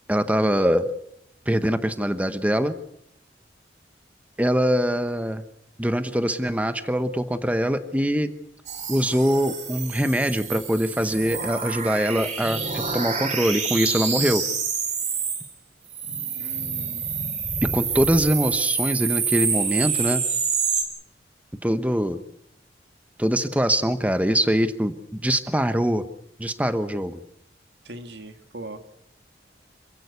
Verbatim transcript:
Ela tava perdendo a personalidade dela. Ela, durante toda a cinemática, ela lutou contra ela e usou um remédio para poder fazer, ajudar ela a tomar o controle. E com isso ela morreu. E com todas as emoções ali naquele momento, né? Todo, toda a situação, cara, isso aí, tipo, disparou, disparou o jogo. Entendi. Pô.